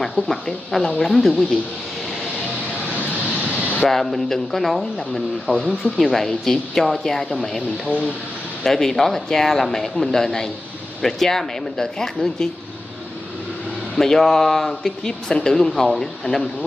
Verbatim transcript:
Ngoài khuất mặt ấy, nó lâu lắm thưa quý vị. Và mình đừng có nói là mình hồi hướng phước như vậy chỉ cho cha cho mẹ mình thôi. Tại vì đó là cha là mẹ của mình đời này, rồi cha mẹ mình đời khác nữa anh chi. Mà do cái kiếp sanh tử luân hồi đó, thành ra mình không có